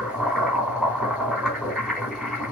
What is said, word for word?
(no speech)